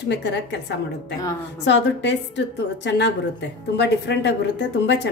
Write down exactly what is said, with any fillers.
Maker ಆಗಿ ಕೆಲಸ ಮಾಡುತ್ತೆ. ಸೊ ಅದು ಟೇಸ್ಟ್ ಚೆನ್ನಾಗಿ ಬರುತ್ತೆ, ತುಂಬಾ ಡಿಫ್ರೆಂಟ್ ಆಗಿ ಬರುತ್ತೆ, ತುಂಬಾ